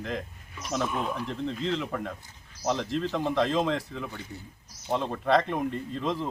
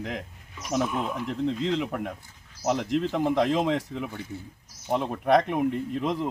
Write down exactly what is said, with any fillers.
మనకు అని చెప్పింది వీధిలో పడినారు. వాళ్ళ జీవితం అంతా అయోమయ స్థితిలో పడిపోయింది. వాళ్ళు ఒక ట్రాక్లో ఉండి ఈరోజు